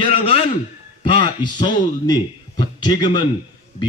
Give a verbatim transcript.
penyerangan Pak Isol ni, Pak Cigaman